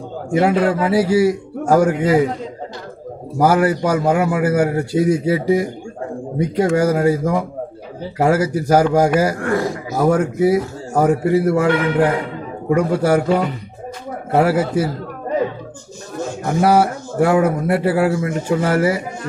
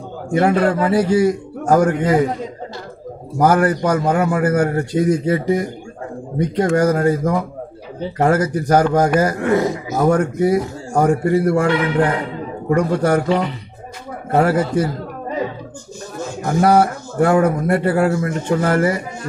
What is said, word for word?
இரண்டரை மணிக்கு அவருக்கு மாரடைப்பால் மரணமடைந்தார் என்ற செய்தியை கேட்டு மிக்க வேதனை அடைந்தோம். கழகத்தின் சார்பாக அவருக்கு அவரை பிரிந்து வாழுகின்ற குடும்பத்தாருக்கும் கழகத்தின் அண்ணா திராவிட முன்னேற்ற கழகம் என்று சொன்னாலே